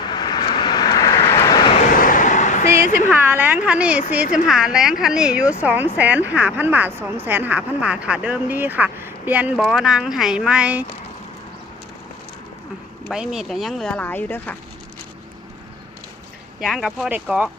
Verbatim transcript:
สี่สิบห้าแรงคันนี้สี่สิบห้าแรงคันนี้อยู่สองแสนห้าพันบาทสองแสนห้าพันบาทค่ะเดิมดีค่ะเปลี่ยนบ่อนางไหไหมใบเม็ดยังเหลือหลายอยู่ด้วยค่ะยางกับพ่อเด็กเกาะ